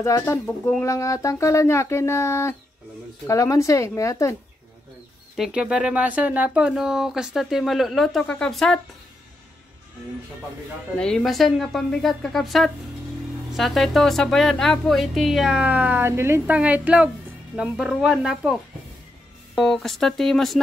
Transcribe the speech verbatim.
Datan bugong lang atang kalanyakin na kalamansi. May atan. Thank you very much na po. No, kasta ti maluluto kakabsat. Naimasan nga pambigat kakabsat. Sa ito sa bayan apo iti uh, nilintang nga itlog. Number one na po. So, kasta ti mas na